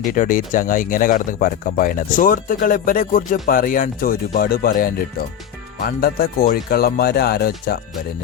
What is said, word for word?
വേണ്ടിട്ടോ ഈ ചങ്ങായി ഇങ്ങനെ കടന്ന് പരക്കം പായണത്. സുഹൃത്തുക്കളെ ഇവരെ കുറിച്ച് പറയാന്ന് വെച്ചാൽ ഒരുപാട് പറയാൻ കേട്ടോ. പണ്ടത്തെ കോഴിക്കള്ളന്മാരെ ആരോച്ച ഇവരെന്നെ